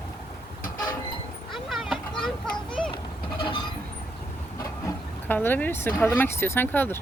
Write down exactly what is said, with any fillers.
Kaldırabilirsin. Kaldırmak istiyorsan kaldır.